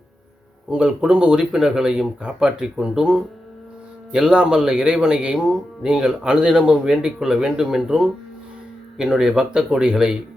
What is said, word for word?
உங்கள் குடும்ப உறுப்பினர்களையும் காப்பாற்றி கொண்டும் எல்லாம் வல்ல இறைவனையும் நீங்கள் அனுதினமும் வேண்டிக் கொள்ள வேண்டும் என்றும் என்னுடைய பக்த கோடிகளை